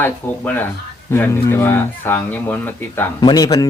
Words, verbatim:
ได้ทุกบ่น่ะเพื่อนแต่ว่าสร้างยังบ่มาติดตั้งมื้อนี้เพิ่น